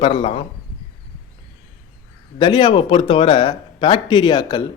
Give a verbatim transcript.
பெறலாம். தலியாவை பொறுத்தவரை பாக்டீரியாக்கள்